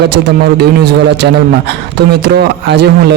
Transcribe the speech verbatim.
સ્વાગત છે તમારું દેવ ન્યૂઝ વાળા ચેનલમાં। તો મિત્રો આજે હું